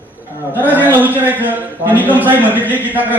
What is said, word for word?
जरा ज्याला विचारायचं निकम साहेब मध्ये जे गीता